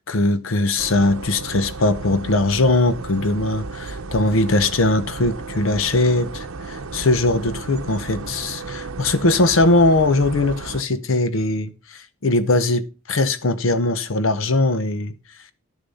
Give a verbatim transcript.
que, que ça, tu stresses pas pour de l'argent, que demain, t'as envie d'acheter un truc, tu l'achètes, ce genre de truc, en fait. Parce que sincèrement, aujourd'hui, notre société, elle est, elle est basée presque entièrement sur l'argent et